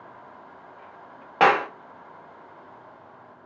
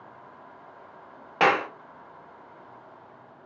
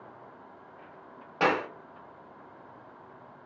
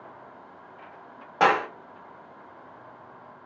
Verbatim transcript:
(no speech)